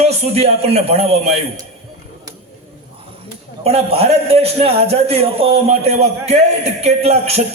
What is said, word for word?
સુધી આપણને ભણાવવામાં આવ્યું, પણ આ ભારત દેશને આઝાદી અપાવવા માટે એવા કેટ કેટલા